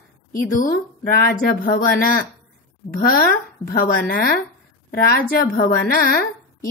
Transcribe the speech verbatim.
ಇದು ರಾಜಭವನ. ಭ ಭವನ, ರಾಜಭವನ